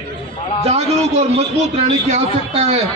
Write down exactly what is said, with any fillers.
जागरूक और मजबूत रहने की आवश्यकता है।